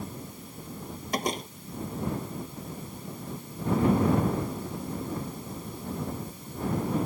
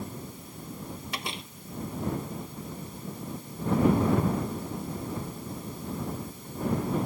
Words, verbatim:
(no speech)